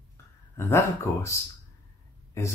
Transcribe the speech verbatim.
And that, of course, is